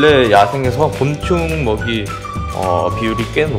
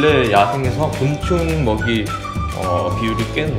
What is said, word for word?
원래 야생에서 곤충 먹이 어, 비율이 꽤